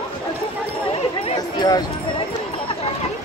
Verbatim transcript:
Merci.